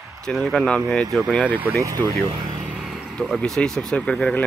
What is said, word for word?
Channel का नाम है जोगनिया रिकॉर्डिंग स्टूडियो। तो अभी से ही सब्सक्राइब करके रख लें।